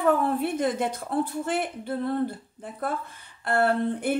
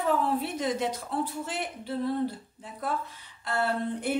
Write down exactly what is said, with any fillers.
avoir envie d'être entouré de monde, d'accord? Euh, et